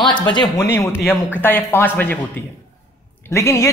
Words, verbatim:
पाँच बजे होनी होती है, मुख्यतः ये पाँच बजे होती है, लेकिन ये